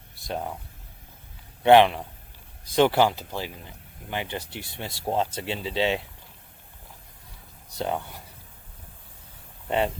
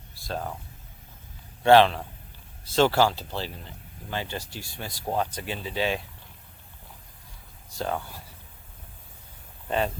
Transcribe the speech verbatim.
So, but I don't know. Still contemplating it. You might just do Smith squats again today. So, that